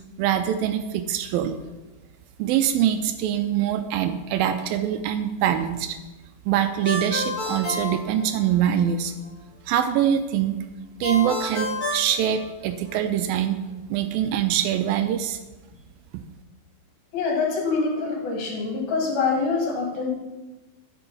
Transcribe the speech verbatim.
rather than a fixed role. This makes team more ad- adaptable and balanced. But leadership also depends on values. How do you think teamwork helps shape ethical design making and shared values? Yeah, that's a meaningful question because values often